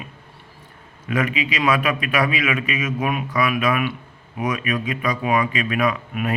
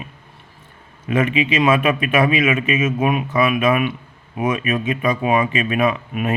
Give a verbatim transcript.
लड़की के माता पिता भी लड़के के गुण, खानदान व योग्यता को आंके बिना नहीं